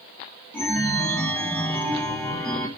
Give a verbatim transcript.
(no speech)